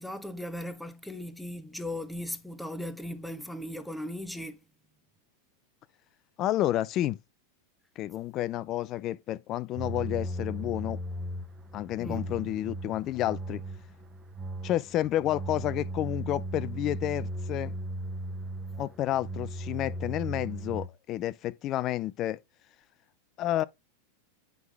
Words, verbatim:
Dato di avere qualche litigio, disputa o diatriba in famiglia con amici? Allora, sì, che comunque è una cosa che per quanto uno voglia essere buono, anche nei Mm. confronti di tutti quanti gli altri, c'è sempre qualcosa che comunque o per vie terze o per altro si mette nel mezzo ed effettivamente eh,